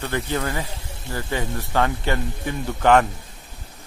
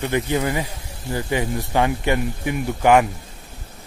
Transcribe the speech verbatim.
तो देखिए मैंने देखते हैं हिंदुस्तान की अंतिम दुकान